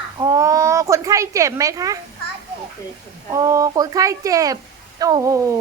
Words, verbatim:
อ๋อคนไข้เจ็บไหมคะโอ้คนไข้เจ็บโอ้โห